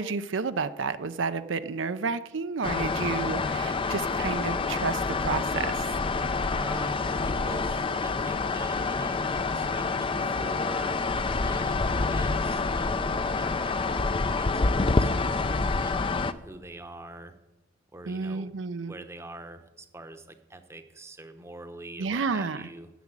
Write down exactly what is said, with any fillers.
did you feel about that? Was that a bit nerve-wracking, or did you just kind of trust the process? Um, I think both. I think um, obviously um, who they are, or you know Mhm. where they are as far as like ethics or morally or what have Yeah. you.